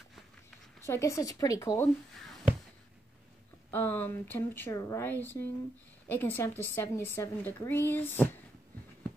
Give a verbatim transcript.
So I guess it's pretty cold. Um, temperature rising. It can stay up to seventy-seven degrees.